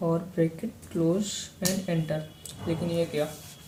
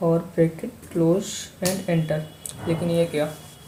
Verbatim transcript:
और bracket close and enter, लेकिन ये क्या